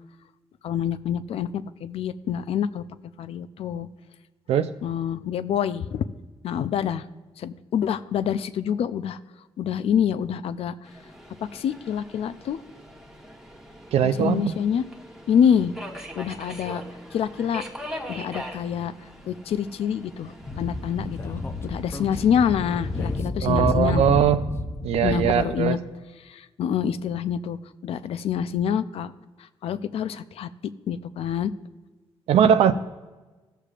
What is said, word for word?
Kalau nanyak-nanyak tuh enaknya pakai beat, nggak enak kalau pakai vario tuh. Terus? Uh, G-boy. Nah udah dah, udah udah dari situ juga udah udah ini ya udah agak apa sih kila-kila tuh? Kila itu apa? Indonesianya ini udah ada kila-kila, udah ada kayak ciri-ciri gitu, tanda-tanda gitu, udah ada sinyal-sinyal. Nah kila-kila tuh sinyal-sinyal. Oh iya nah, iya. Terus? Uh, istilahnya tuh udah ada sinyal-sinyal kalau kita harus hati-hati gitu kan. Emang ada apa?